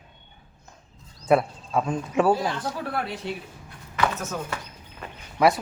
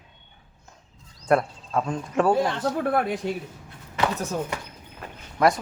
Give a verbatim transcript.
चला आपण तिकडे बघू ना. असा फोटो काढूया शेकडे माझ्या